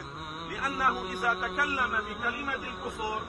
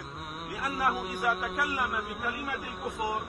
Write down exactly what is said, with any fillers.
لأنه إذا تكلم بكلمة الكفر